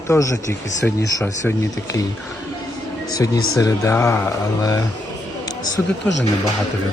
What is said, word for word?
Теж тільки сьогодні що? Сьогодні такий, сьогодні середа, але сюди теж небагато людей.